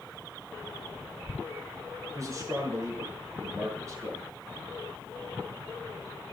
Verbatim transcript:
He's a strong believer in Margaret's good.